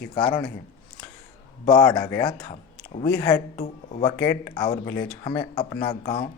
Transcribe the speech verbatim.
के कारण ही बाढ़ आ गया था। We had to vacate our village, हमें अपना गांव